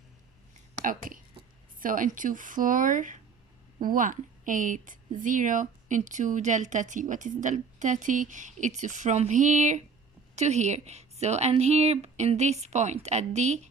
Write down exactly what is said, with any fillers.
Okay, so into four one eight zero into delta t. What is delta t? It's from here to here. So and here in this point at D